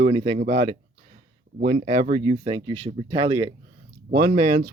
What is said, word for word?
do anything about it whenever you think you should retaliate. One man's